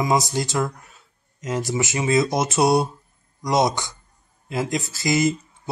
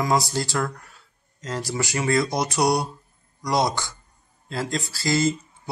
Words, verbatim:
months later, and the machine will auto lock. And if he